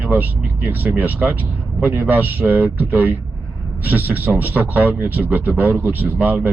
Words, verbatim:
ponieważ nikt nie chce mieszkać, ponieważ tutaj wszyscy chcą w Sztokholmie, czy w Göteborgu, czy w Malmö.